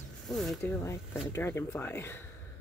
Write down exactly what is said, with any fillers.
Oh, I do like the dragonfly.